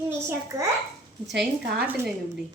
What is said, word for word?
நிஷாக்கு chain காட்டுங்க இப்படி